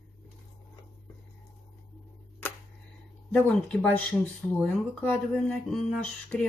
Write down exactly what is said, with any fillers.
Довольно-таки большим слоем выкладываем на наш крем.